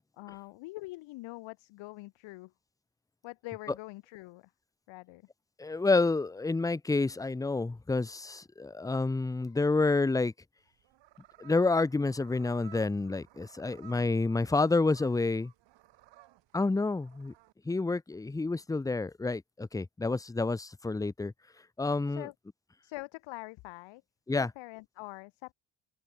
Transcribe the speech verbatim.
Uh, we really know what's going through, what they were But, going through, rather. uh, well, in my case, I know because um there were like there were arguments every now and then. Like it's, I my my father was away. Oh no, he worked. He was still there, right? Okay, that was that was for later. Um, So, so to clarify, your yeah, parents are separate.